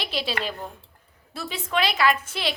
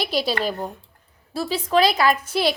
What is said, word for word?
কেটে নেব। দু পিস করে কাটছি।